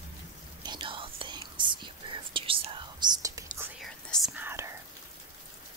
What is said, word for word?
In all things you proved yourselves to be clear in this matter.